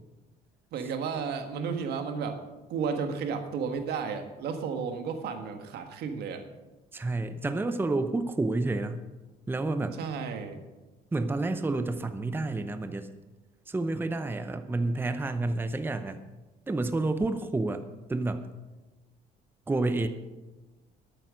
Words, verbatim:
เหมือนกับว่ามนุษย์หิมะมันแบบกลัวจนขยับตัวไม่ได้อะแล้วโซโลมันก็ฟันมันขาดครึ่งเลยอะใช่จำได้ว่าโซโลพูดขู่เฉยๆนะแล้วแบบใช่เหมือนตอนแรกโซโลจะฟันไม่ได้เลยนะเหมือนจะสู้ไม่ค่อยได้อะแบบมันแพ้ทางกันอะไรสักอย่างอะแต่เหมือนโซโลพูดขู่อะจนแบบกลัวไปเอง